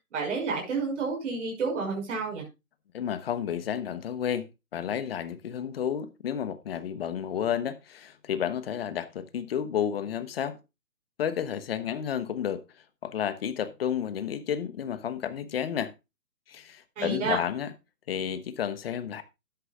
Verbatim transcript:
Và lấy lại cái hứng thú khi ghi chú vào hôm sau nhỉ? Để mà không bị gián đoạn thói quen và lấy lại những cái hứng thú nếu mà một ngày bị bận mà quên đó, thì bạn có thể là đặt lịch ghi chú bù vào ngày hôm sau với cái thời gian ngắn hơn cũng được, hoặc là chỉ tập trung vào những ý chính để mà không cảm thấy chán nè. Hay Thỉnh đó. thoảng á thì chỉ cần xem lại